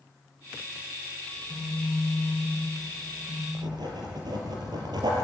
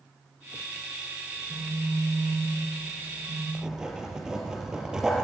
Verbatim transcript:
(no speech)